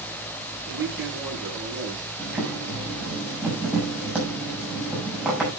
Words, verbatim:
Weekend wonder, oh yes.